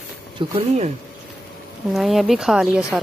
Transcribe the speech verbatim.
चोखा नहीं है? नहीं, अभी खा लिया सारा।